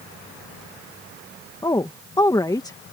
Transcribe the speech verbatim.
Oh, all right.